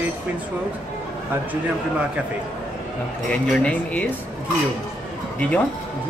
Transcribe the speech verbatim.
Prince Road at Julien Primard Cafe. Okay, and your name is? Guillaume. Guillaume?